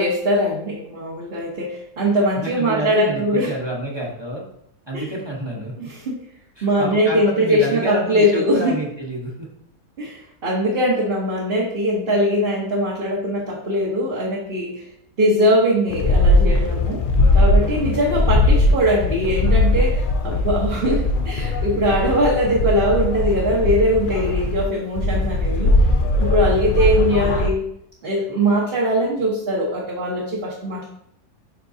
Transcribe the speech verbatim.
చేస్తారండి మామూలుగా అయితే అంత మంచిగా మాట్లాడడానికి అందుకే అంటున్నాను మా అన్నయ్యకి ఎంత చేసినా తప్పలేదు అందుకే అంటున్నా మా అన్నయ్యకి ఎంత అలిగినా ఎంత మాట్లాడుకున్నా తప్పులేదు ఆయనకి డిజర్వింగ్ అలా చేయడము కాబట్టి నిజంగా పట్టించుకోడండి ఏంటంటే అబ్బా ఇప్పుడు ఆడవాళ్ళది అలా ఉంటుంది కదా వేరే ఉంటాయి రేంజ్ ఆఫ్ ఎమోషన్స్ అనేది ఇప్పుడు అలిగితే ఏం చేయాలి మాట్లాడాలని చూస్తారు అంటే వాళ్ళు వచ్చి ఫస్ట్ మాట్లా